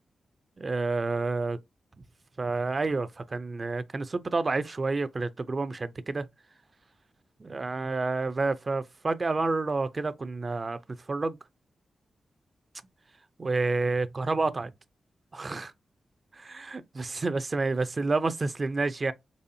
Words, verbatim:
آه، فايوه فكان كان الصوت بتاعه ضعيف شويه، وكانت التجربه مش قد كده. آه، ف- ففجاه مره كده كنا بنتفرج والكهرباء قطعت. بس بس ما بس اللي هو ما استسلمناش يعني.